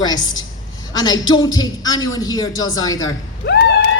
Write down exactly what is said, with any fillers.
arrest. And I don't think anyone here does either.